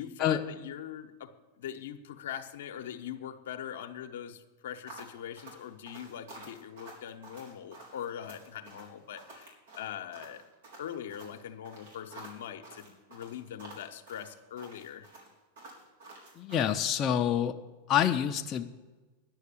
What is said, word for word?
Do you find Uh that you're a that you procrastinate or that you work better under those pressure situations, or do you like to get your work done normal or, uh, not normal, but, uh, earlier like a normal person might to relieve them of that stress earlier? Yeah, so I used to